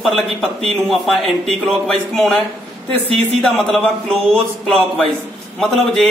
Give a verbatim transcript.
ਉੱਪਰ ਲੱਗੀ ਪੱਤੀ ਨੂੰ ਆਪਾਂ ਐਂਟੀ ਕਲੌਕਵਾਈਜ਼ ਘੁਮਾਉਣਾ ਹੈ ਤੇ ਸੀਸੀ ਦਾ ਮਤਲਬ ਆ ਕਲੋਜ਼ ਕਲੌਕਵਾਈਜ਼। मतलब जे